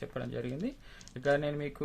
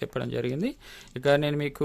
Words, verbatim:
చెప్పడం జరిగింది. ఇక నేను మీకు